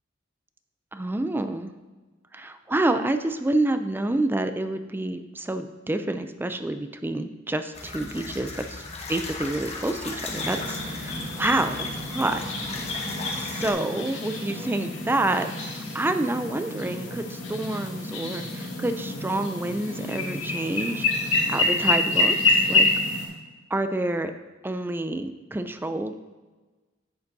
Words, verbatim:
Oh. Wow, I just wouldn't have known that it would be so different, especially between just two beaches that's basically really close to each other. That's wow, that's a lot. So, with you saying that, I'm now wondering, could storms or could strong winds ever change how the tide looks? Like, are there only control?